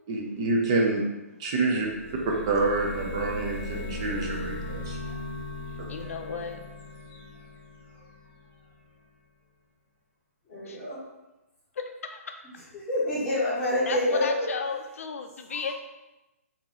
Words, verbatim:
You can choose your superpower, and Nebronia can choose your weakness. You know what? There we go. That's what I chose too, to be a